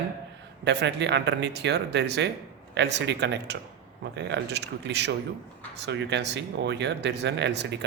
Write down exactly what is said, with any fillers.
definitely underneath here there is a L C D connector. Okay, I'll just quickly show you. So you can see over here there is an L C D connector.